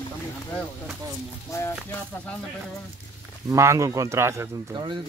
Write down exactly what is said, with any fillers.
Está muy feo. Vaya, ¿qué va pasando, pero? Mango encontraste, tonto.